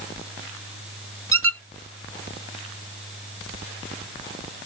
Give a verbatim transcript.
(no speech)